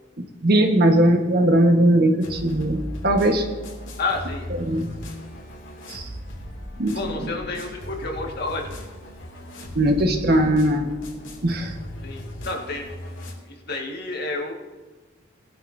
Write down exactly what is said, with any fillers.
Vi, mas eu lembrando de ninguém que eu tive. Talvez. Ah, sim. Bom, não sendo nenhum dos Pokémon está ótimo. Muito estranho, né? Sim. Não, tem. Isso daí é o.